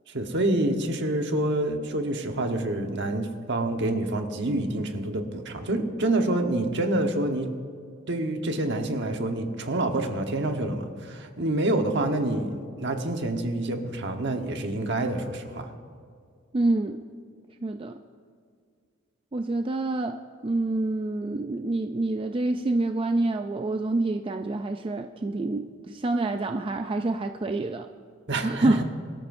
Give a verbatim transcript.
是，所以其实说说句实话，就是男方给女方给予一定程度的补偿，就是真的说你真的说你对于这些男性来说，你宠老婆宠到天上去了吗？你没有的话，那你拿金钱给予一些补偿，那也是应该的。说实话，嗯，是的，我觉得，嗯，你你的这个性别观念，我我总体感觉还是挺平，相对来讲吧，还还是还可以的。